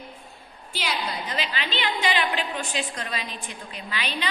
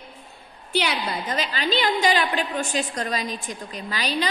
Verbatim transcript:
ત્યારબાદ હવે આની અંદર આપણે પ્રોસેસ કરવાની છે તો કે માઇનસ